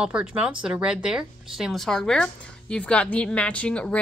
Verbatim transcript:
All perch mounts that are red there, stainless hardware. You've got the matching red